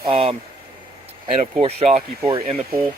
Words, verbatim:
Um, and of course shock you pour it in the pool.